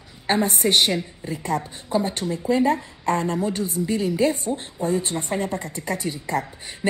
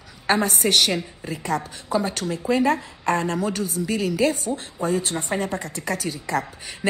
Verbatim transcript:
ama session recap, kwamba tumekwenda uh, na modules mbili ndefu, kwa hiyo tunafanya hapa katikati recap.